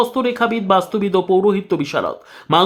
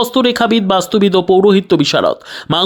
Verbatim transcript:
হস্তরেখাবিদ, বাস্তুবিদ ও পৌরোহিত্য বিশারদ।